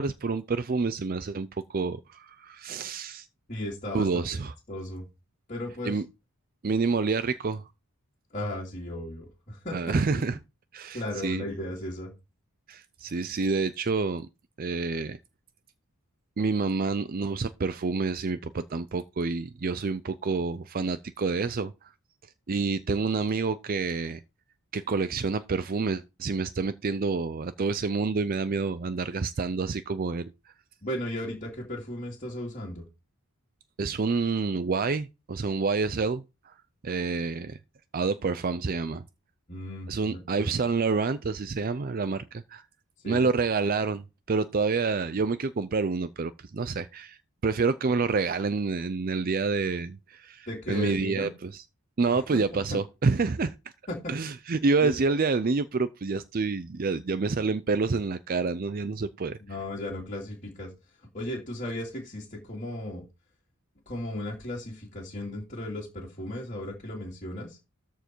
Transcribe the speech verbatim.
por un perfume se me hace un poco Y está bastante dudoso. costoso. Pero Y pues, m- mínimo olía rico. ah, sí, obvio. Ah, Claro, la sí, idea es esa. sí, sí, de hecho, eh, mi mamá n- no usa perfumes y mi papá tampoco y yo soy un poco fanático de eso. Y tengo un amigo que, que colecciona perfumes y me está metiendo a todo ese mundo y me da miedo andar gastando así como él. Bueno, ¿y ahorita qué perfume estás usando? Es un Y, o sea, un Y S L, eh, Eau de Parfum se llama. Mm, Es un ok. Yves Saint Laurent, así se llama la marca. Me lo Sí. regalaron, pero todavía yo me quiero comprar uno, pero pues no sé. Prefiero que me lo regalen en el día de, ¿De qué? en mi Del día, niño. pues. No, pues ya pasó. Iba a decir el día del niño, pero pues ya estoy, ya, ya me salen pelos en la cara, ¿no? Ya no se puede. No, ya no clasificas. Oye, ¿tú sabías que existe como, como una clasificación dentro de los perfumes, ahora que lo mencionas?